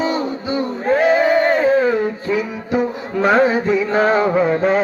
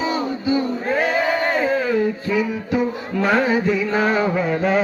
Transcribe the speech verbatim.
দূরে কিন্তু মদিনা